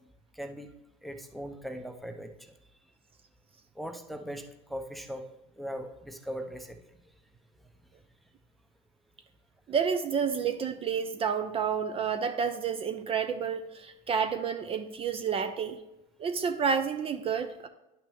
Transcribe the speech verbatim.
can be its own kind of adventure. What's the best coffee shop you have discovered recently? There is this little place downtown uh, that does this incredible cardamom infused latte. It's surprisingly good.